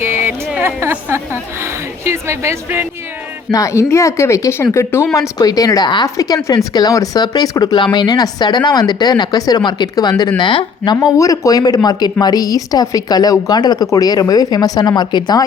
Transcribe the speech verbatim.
Yes. She's my best friend here. நான் இந்தியாவுக்கு வெக்கேஷனுக்கு two months போயிட்டு என்னோட ஆஃப்ரிக்கன் ஃப்ரெண்ட்ஸ்க்கெல்லாம் ஒரு சர்ப்ரைஸ் கொடுக்கலாமேன்னு நான் சடனாக வந்துட்டு நக்கசேரோ மார்க்கெட்டுக்கு வந்திருந்தேன். நம்ம ஊர் கோயம்பேடு மார்க்கெட் மாதிரி ஈஸ்ட் ஆஃப்ரிக்காவில் உகாண்டில் இருக்கக்கூடிய ரொம்பவே ஃபேமஸான மார்க்கெட் தான்.